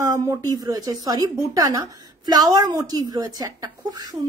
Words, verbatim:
motive রয়েছে, sorry বুটা না, ফ্লাওয়ার মোটিভ রয়েছে একটা, খুব সুন্দর